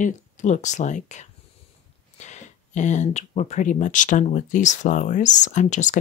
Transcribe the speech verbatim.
it looks like. And we're pretty much done with these flowers. I'm just going